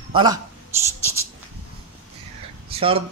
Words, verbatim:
आला छड़